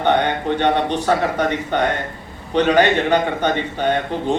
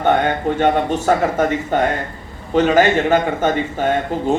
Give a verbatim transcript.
है, कोई ज़्यादा गुस्सा करता दिखता है, कोई लड़ाई झगड़ा करता दिखता है, कोई